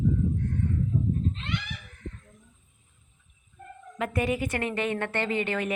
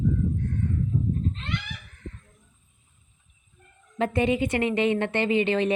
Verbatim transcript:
ബത്തേരി കിച്ചണിൻ്റെ ഇന്നത്തെ വീഡിയോയിലെ